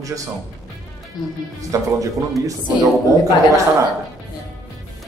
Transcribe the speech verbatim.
objeção. Uhum. Você está falando de economista, quando é algo bom, que não vai gastar nada.